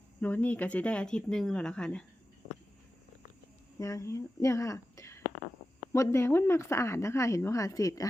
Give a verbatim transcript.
โน้ตนี่ก็จะได้อาทิตย์หนึ่งแล้วล่ะค่ะเนี่ยอย่างนี้เนี่ยค่ะมดแดงมันมักสะอาดนะคะเห็นไหมคะเศษอา